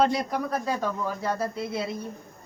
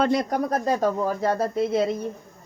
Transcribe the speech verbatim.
और कम कर देता वो और ज्यादा तेज है रही है।